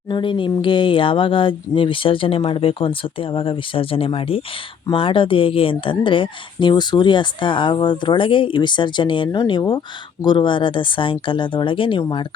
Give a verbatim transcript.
ನೋಡಿ, ನಿಮಗೆ ಯಾವಾಗ ವಿಸರ್ಜನೆ ಮಾಡಬೇಕು ಅನಿಸುತ್ತೆ ಆವಾಗ ವಿಸರ್ಜನೆ ಮಾಡಿ. ಮಾಡೋದು ಹೇಗೆ ಅಂತಂದರೆ, ನೀವು ಸೂರ್ಯಾಸ್ತ ಆಗೋದ್ರೊಳಗೆ ವಿಸರ್ಜನೆಯನ್ನು ನೀವು ಗುರುವಾರದ ಸಾಯಂಕಾಲದೊಳಗೆ ನೀವು ಮಾಡ್ಕೊ